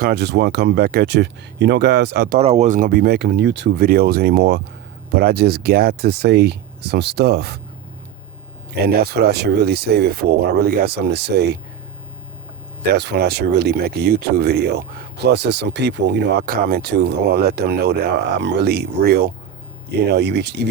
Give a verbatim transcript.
Conscious One coming back at you. You know, guys, I thought I wasn't going to be making YouTube videos anymore, but I just got to say some stuff. And that's what I should really save it for. When I really got something to say, that's when I should really make a YouTube video. Plus, there's some people, you know, I comment to. I want to let them know that I'm really real. You know, you, you